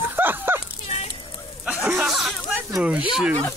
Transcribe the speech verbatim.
Oh shit.